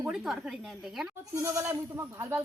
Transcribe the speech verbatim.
তরকারি নেন দেখেন তিনবেলায় মুই তোমাকে ভাল ভাল